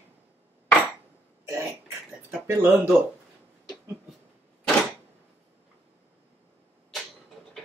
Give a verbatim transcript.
É, deve estar pelando.